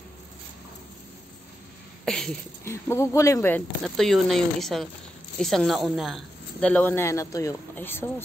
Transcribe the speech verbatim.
Magugulay ba yan? Natuyo na yung isa, isang nauna. Dalawa na yan natuyo. Ay, sos.